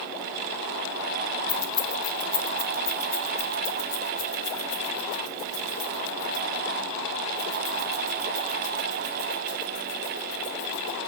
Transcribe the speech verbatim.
(no speech)